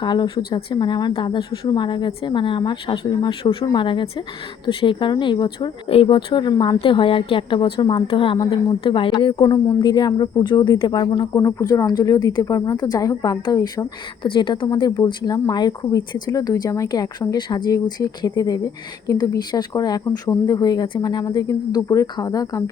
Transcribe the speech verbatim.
কাল ওষুধ যাচ্ছে, মানে আমার দাদা শ্বশুর মারা গেছে, মানে আমার শাশুড়ি মার শ্বশুর মারা গেছে। তো সেই কারণে এই বছর এই বছর মানতে হয় আর কি, একটা বছর মানতে হয় আমাদের মধ্যে। বাইরের কোনো মন্দিরে আমরা পুজোও দিতে পারবো না, কোনো পুজোর অঞ্জলিও দিতে পারবো না। তো যাই হোক, বাদ দাও এইসব। তো যেটা তোমাদের বলছিলাম, মায়ের খুব ইচ্ছে ছিল দুই জামাইকে একসঙ্গে সাজিয়ে গুছিয়ে খেতে দেবে, কিন্তু বিশ্বাস করো এখন সন্ধে হয়ে গেছে, মানে আমাদের কিন্তু দুপুরে খাওয়া দাওয়া কমপ্লিট।